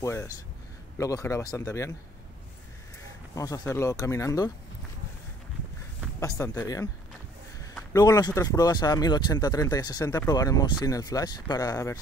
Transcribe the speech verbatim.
pues lo cogerá bastante bien. Vamos a hacerlo caminando bastante bien. Luego en las otras pruebas a mil ochenta, treinta y a sesenta probaremos sin el flash para ver